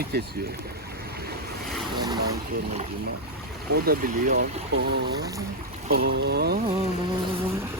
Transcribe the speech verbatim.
kesiyor. Ondan sonra o da biliyor. Oo, oo.